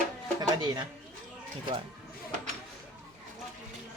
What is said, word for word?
แต่ก็ดีนะดีกว่า